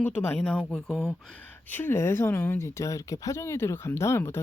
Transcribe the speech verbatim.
것도 많이 나오고, 이거 실내에서는 진짜 이렇게 파종애들을 감당을 못하